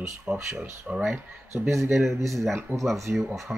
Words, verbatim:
those options. All right, so basically this is an overview of how